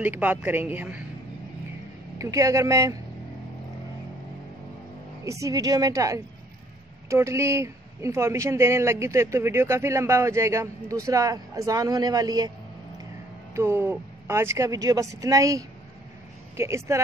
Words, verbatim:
की बात करेंगे हम, क्योंकि अगर मैं इसी वीडियो में टोटली इंफॉर्मेशन देने लगी तो एक तो वीडियो काफ़ी लंबा हो जाएगा, दूसरा अजान होने वाली है। तो आज का वीडियो बस इतना ही कि इस तरह